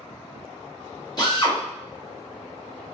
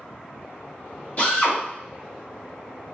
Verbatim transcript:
(no speech)